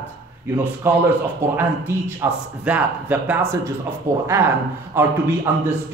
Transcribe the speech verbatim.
You know, scholars of Quran teach us that the passages of Quran are to be understood